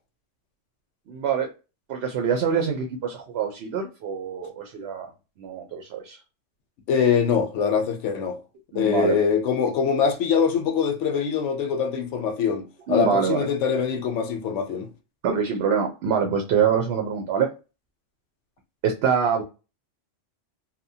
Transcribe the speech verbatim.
Vale. ¿Por casualidad sabrías en qué equipos ha jugado Seedorf o, o eso ya no te lo sabes? Eh, no, la verdad es que no. Eh, vale. como, como me has pillado así un poco desprevenido, no tengo tanta información. A la vale, próxima vale. intentaré venir con más información. Ok, sin problema. Vale, pues te hago la segunda pregunta, ¿vale? Esta